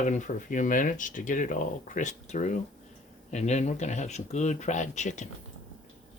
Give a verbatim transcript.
For a few minutes to get it all crisp through, and then we're going to have some good fried chicken.